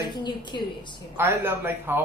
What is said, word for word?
making you curious. You know? I love like how